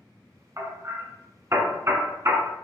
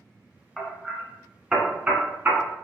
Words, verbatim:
(no speech)